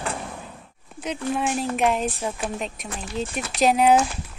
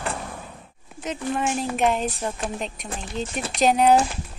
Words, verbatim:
Good morning guys, welcome back to my YouTube channel.